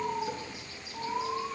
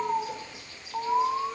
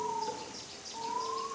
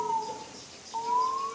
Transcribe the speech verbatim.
(no speech)